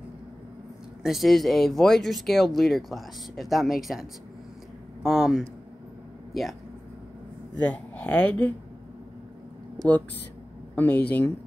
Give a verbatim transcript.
This is a Voyager scaled leader class, if that makes sense. Um, yeah. The head looks amazing.